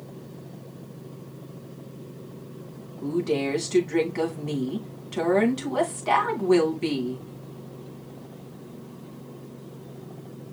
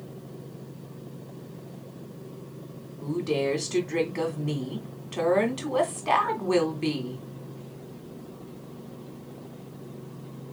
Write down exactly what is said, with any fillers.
Who dares to drink of me, turned to a stag will be.